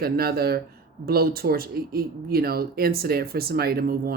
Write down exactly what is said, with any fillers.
another blowtorch, you know, incident for somebody to move on.